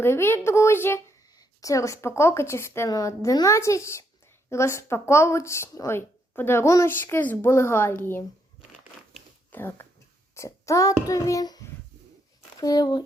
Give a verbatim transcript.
Привіт, друзі! Це розпаковка частина одинадцять. Розпаковують ой, подаруночки з Болгарії. Так, це татові.